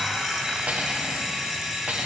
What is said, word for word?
(no speech)